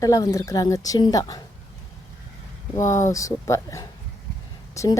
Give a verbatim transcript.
எல்லாம் வந்திருக்குறாங்க. சிண்டா, வா சூப்பர். சிண்டா